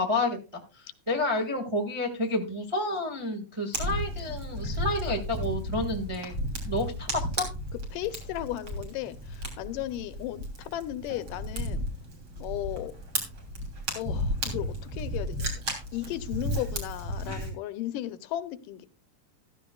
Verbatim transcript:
가봐야겠다. 내가 알기로 거기에 되게 무서운 그 슬라이드, 슬라이드가 있다고 들었는데, 너 혹시 타봤어? 그 페이스라고 하는 건데 완전히 어, 타봤는데 나는 어, 어 이걸 어떻게 얘기해야 되지? 이게 죽는 거구나라는 걸 인생에서 처음 느낀 게